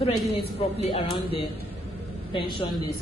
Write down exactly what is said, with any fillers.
threading it properly around the pension list.